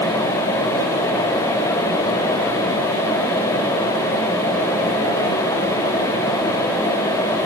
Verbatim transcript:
(no speech)